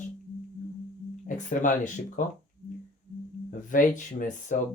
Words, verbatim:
ekstremalnie szybko. Wejdźmy sobie